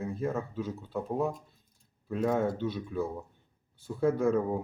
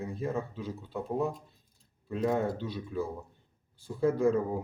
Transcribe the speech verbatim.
прем'єрах, дуже крута пила, пиляє дуже кльово. Сухе дерево